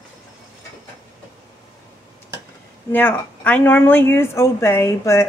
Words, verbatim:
Now, I normally use Old Bay, but